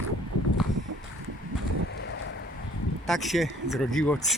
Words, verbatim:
Tak się zrodziło